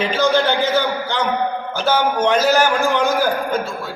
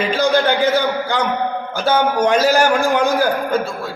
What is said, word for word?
घेतलं होतं टाक्याचं काम, आता वाढलेलं आहे म्हणून वाढून द्या.